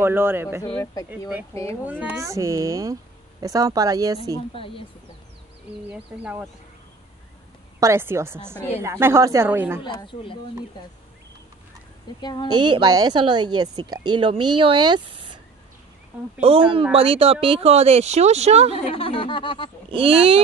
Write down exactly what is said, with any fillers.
colores, ¿ves? Su respectivo este espejo. Una. Sí. Esas son para Jessie. Para Jessica. Y esta es la otra. Preciosas. Sí, mejor se arruina. Chulas, chulas. Bonitas. Es que y vaya, eso es lo de Jessica. Y lo mío es un, un bonito pico de chucho. Y